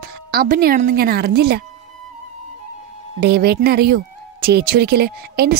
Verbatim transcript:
അഭിനയാണെന്ന് ഞാൻ അറിഞ്ഞില്ല. ദേവേട്ടനറിയോ, ചേച്ചി ഒരിക്കല് എന്റെ